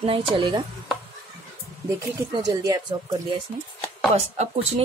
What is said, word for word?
इतना ही चलेगा। देखिए कितना जल्दी एब्जॉर्ब कर लिया इसने। बस अब कुछ नहीं